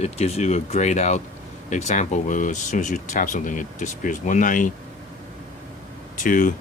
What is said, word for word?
it gives you a grayed out example where as soon as you tap something, it disappears. One ninety, two,